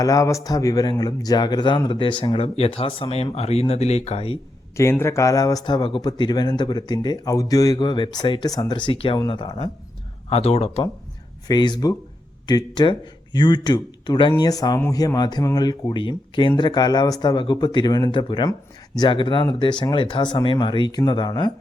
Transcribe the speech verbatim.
കാലാവസ്ഥാ വിവരങ്ങളും ജാഗ്രതാ നിർദ്ദേശങ്ങളും യഥാസമയം അറിയുന്നതിലേക്കായി കേന്ദ്ര കാലാവസ്ഥാ വകുപ്പ് തിരുവനന്തപുരത്തിൻ്റെ ഔദ്യോഗിക വെബ്സൈറ്റ് സന്ദർശിക്കാവുന്നതാണ്. അതോടൊപ്പം ഫേസ്ബുക്ക്, ട്വിറ്റർ, യൂട്യൂബ് തുടങ്ങിയ സാമൂഹ്യ മാധ്യമങ്ങളിൽ കൂടിയും കേന്ദ്ര കാലാവസ്ഥാ വകുപ്പ് തിരുവനന്തപുരം ജാഗ്രതാ നിർദ്ദേശങ്ങൾ യഥാസമയം അറിയിക്കുന്നതാണ്.